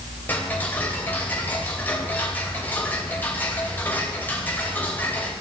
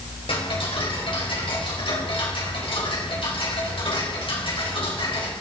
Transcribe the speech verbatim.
(no speech)